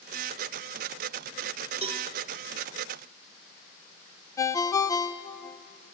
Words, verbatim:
(no speech)